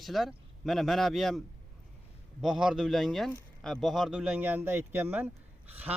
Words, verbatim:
Sizlar mana mana bu ham bahorda ulangan. Bahorda ulanganida aytganman,